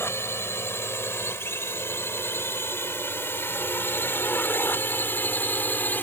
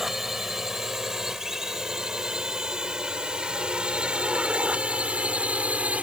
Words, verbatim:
(no speech)